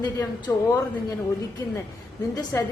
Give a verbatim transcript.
ചോറ് ഇങ്ങനെ ഒലിക്കുന്ന നിന്റെ ശരീരം